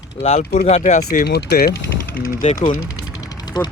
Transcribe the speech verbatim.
লালপুর ঘাটে আছি এই মুহূর্তে। দেখুন